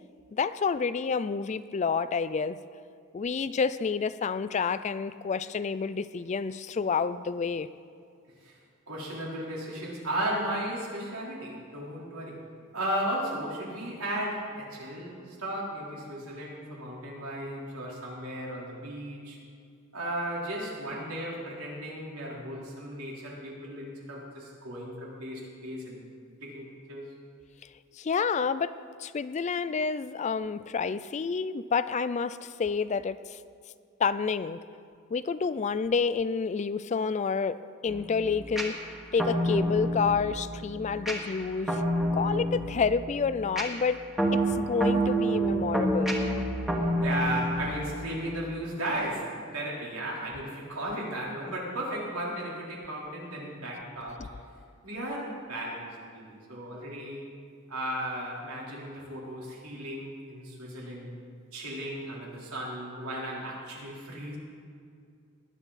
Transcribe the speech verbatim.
That's already a movie plot, I guess. We just need a soundtrack and questionable decisions throughout the way. Questionable decisions are my specialty. Don't worry. Uh, also, should we add a chill stop? Maybe Switzerland for mountain vibes or somewhere on the beach. Uh, just one day of pretending we are wholesome nature people instead of just going from place to place and clicking pictures. Yeah, but Switzerland is um, pricey, but I must say that it's stunning. We could do one day in Lucerne or Interlaken, take a cable car, scream at the views. Call it a therapy or not, but it's going to be memorable. Yeah, I mean, screaming the views, that is therapy. Yeah, I mean, if you call it that one, but perfect. One therapeutic mountain, then back to couch. We are balanced, really. So already, uh, imagining the photos, healing in Switzerland, chilling under the sun while I'm actually freezing.